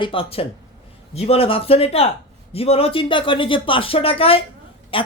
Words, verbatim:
পাচ্ছেন। জীবনে ভাবছেন এটা? জীবনেও চিন্তা করেন যে পাঁচশো টাকায়